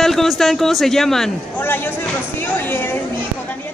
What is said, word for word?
¿Cómo están? ¿Cómo se llaman? Hola, yo soy Rocío y eres mi hijo Daniel.